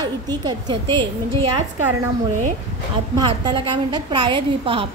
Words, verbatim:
इति कथ्यते. म्हणजे याच कारणामुळे भारताला काय म्हणतात, प्रायद्वीप.